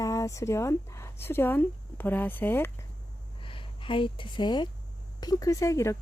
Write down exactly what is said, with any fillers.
수련, 수련 보라색, 화이트색, 핑크색 이렇게